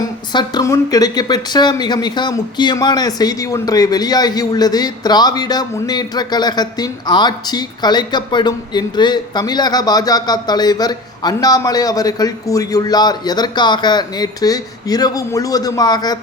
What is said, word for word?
சற்று முன் கிடைக்கப்பெற்ற மிக மிக முக்கியமான செய்தி ஒன்று வெளியாகி உள்ளது. திராவிட முன்னேற்ற கழகத்தின் ஆட்சி கலைக்கப்படும் என்று தமிழக பாஜக தலைவர் அண்ணாமலை அவர்கள் கூறியுள்ளார். எதற்காக நேற்று இரவு முழுவதுமாக